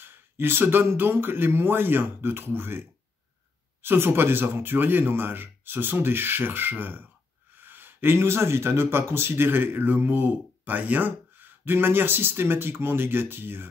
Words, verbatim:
Ils se donnent donc les moyens de trouver. Ce ne sont pas des aventuriers, nos mages, ce sont des chercheurs. Et ils nous invitent à ne pas considérer le mot « païen » d'une manière systématiquement négative.